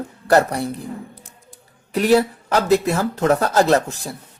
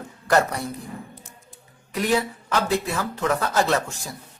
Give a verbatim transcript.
कर पाएंगे। क्लियर। अब देखते हैं हम थोड़ा सा अगला क्वेश्चन।